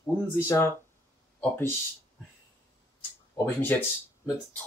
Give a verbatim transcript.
unsicher, ob ich, ob ich mich jetzt mit